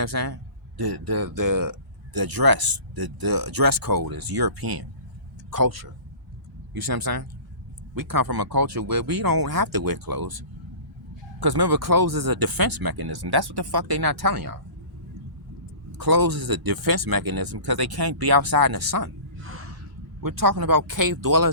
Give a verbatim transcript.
I'm saying? The the the the dress, the the dress code is European culture. You see what I'm saying? We come from a culture where we don't have to wear clothes. Because remember, clothes is a defense mechanism. That's what the fuck they not telling y'all. Clothes is a defense mechanism because they can't be outside in the sun. We're talking about cave dwellers